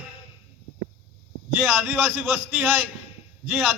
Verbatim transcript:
जे आदिवासी वस्ती आहे, जी